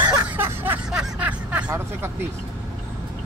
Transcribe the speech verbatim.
Harusnya ketis.